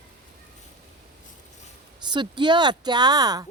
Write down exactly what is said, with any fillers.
สุดยอดจ้า